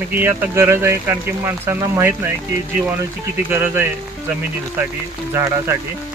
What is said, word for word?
की आता गरज आहे, कारण की माणसांना माहीत नाही की जीवाणूची किती गरज आहे जमिनीसाठी, झाडासाठी.